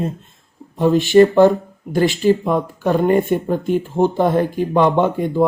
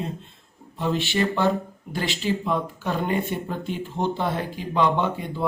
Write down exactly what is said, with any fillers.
भविष्य पर दृष्टिपात करने से प्रतीत होता है कि बाबा के द्वारा